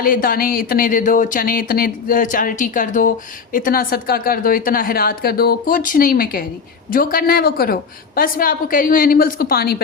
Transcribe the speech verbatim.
ले दाने इतने दे दो, चने इतने चैरिटी कर दो, इतना सदका कर दो, इतना हिरात कर दो, कुछ नहीं मैं कह रही, जो करना है वो करो। बस मैं आपको कह रही हूँ एनिमल्स को पानी